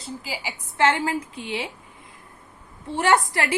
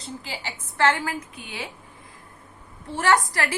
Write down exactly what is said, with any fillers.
के एक्सपेरिमेंट किए, पूरा स्टडी